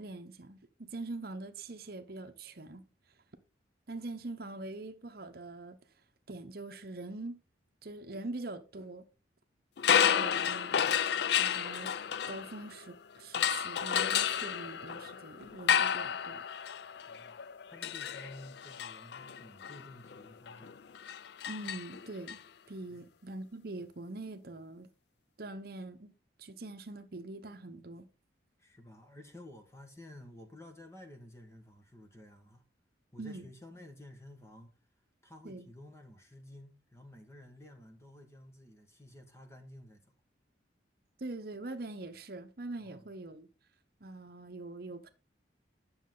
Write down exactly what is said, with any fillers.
练一下。健身房的器械比较全，但健身房唯一不好的点就是人，就是人比较多。高峰时时期，他们去的那段时间人就比较多。他这个地方就是很注重体育方面。嗯，对，比感觉比国内的锻炼去健身的比例大很多。是吧？而且我发现，我不知道在外边的健身房是不是这样啊？我在学校内的健身房，他会提供那种湿巾，然后每个人练完都会将自己的器械擦干净再走。对对对，外边也是，外面也会有，呃，有有